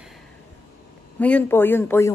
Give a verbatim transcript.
Ngayon po, yun po yung